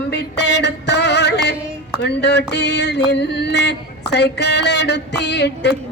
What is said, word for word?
കുമ്പിട്ടെടുത്തോളെ കൊണ്ടോട്ടിയിൽ നിന്ന് സൈക്കിൾ എടുത്തിട്ട്